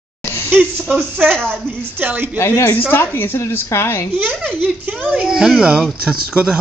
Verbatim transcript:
He's so sad and he's telling you. I know, he's just story. talking instead of just crying. Yeah, you're telling me. Hello, let's go to